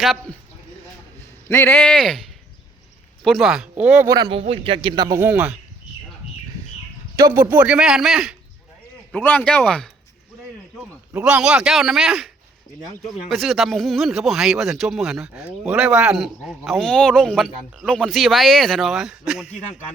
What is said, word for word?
ครับนี่เด้พูดว่าโอ้พูดอันผมพูดจะกินตำบักหุ่งอ่ะจมปูดปูดใช่ไหมหันไหมลูกน้องเจ้าอ่ะลูกน้องว่าเจ้านะแม่ไปซื้อตำบักหุ่งเงินเขาบอกให้ว่าสันจมเหมือนกันวะบอกเลยว่าเอาลงบัญลงบัญชีไว้สันบอกว่าลงบัญชีทางการ